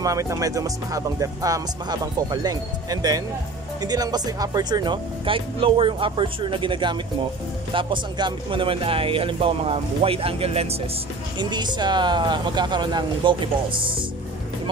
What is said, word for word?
gumamit ng medyo mas mahabang depth, uh, mas mahabang focal length. And then, hindi lang basta yung aperture, no? Kahit lower yung aperture na ginagamit mo, tapos ang gamit mo naman ay halimbawa mga wide angle lenses, hindi siya magkakaroon ng bokeh balls.